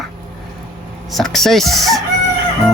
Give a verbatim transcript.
Success.